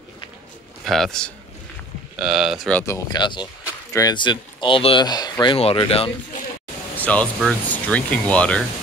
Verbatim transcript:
paths uh, throughout the whole castle. Drains did all the rainwater down. Salzburg's drinking water